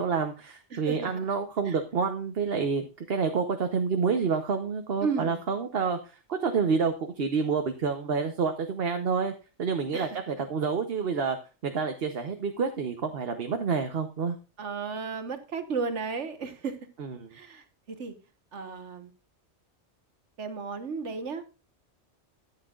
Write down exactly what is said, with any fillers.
làm vì ăn nó cũng không được ngon, với lại cái cái này cô có cho thêm cái muối gì vào không? Thế cô bảo Ừm. là "Không, tao có cho thêm gì đâu, cũng chỉ đi mua bình thường về tao dọn cho chúng mày ăn thôi." Thế nhưng mình nghĩ là chắc người ta cũng giấu chứ bây giờ người ta lại chia sẻ hết bí quyết thì có phải là bị mất nghề không, đúng không? Ờ, mất khách luôn đấy. Ừm. Thế thì, ờ cái món đấy nhá